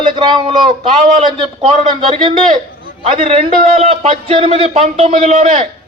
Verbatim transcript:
గ్రామంలో కావాలని చెప్పి కోరడం జరిగింది. అది రెండు వేల పద్దెనిమిది పంతొమ్మిదిలోనే